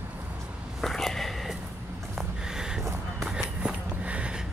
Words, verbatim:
(no speech)